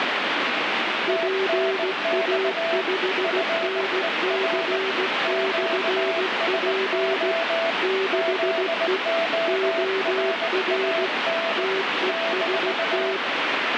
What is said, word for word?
(no speech)